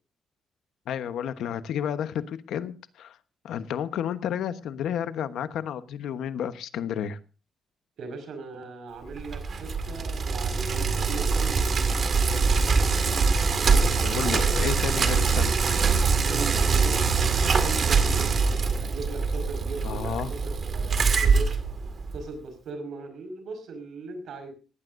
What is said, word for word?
ايوه، بقول لك لو هتيجي بقى دخلة ويك اند، انت ممكن وانت راجع اسكندريه ارجع معاك، انا اقضي لي يومين بقى في اسكندريه. يا باشا انا عامل لك خطة يعني تموت. قول لي ايه تاني غير السمك؟ عندك ال- هجيب لك طاسة كبيرة، عندك اه. طاسة آه، صدور، طاسة بسطرمة، اللي- بص اللي انت عايزه.